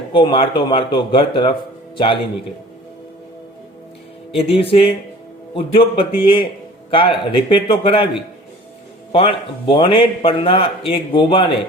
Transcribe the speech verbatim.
ધક્કો મારતો મારતો ઘર તરફ ચાલી નીકળ્યો. એ દિવસે ઉદ્યોગપતિએ કાર રિપેર તો કરાવી, પણ બોનેટ પરના એક ગોબાને